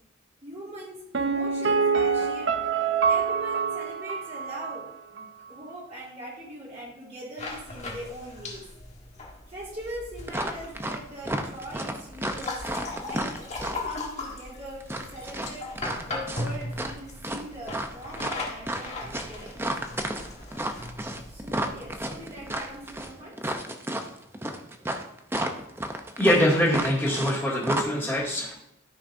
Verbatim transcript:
Humans' emotions are shared. Everyone celebrates a love, hope, and gratitude and togetherness in their own ways. Festivals remind us that the joy is universal. When people come together to celebrate, the world feels simpler, warmer, and more fulfilling. So, yes, would you like to add on some more points? Yeah, definitely. Thank you so much for the beautiful insights.